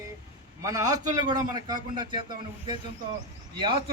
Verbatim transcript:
మన ఆస్తులను కూడా మనకు కాకుండా చేద్దామనే ఉద్దేశంతో ఈ ఆస్తులు